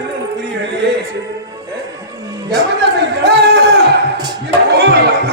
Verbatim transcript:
புரியலையே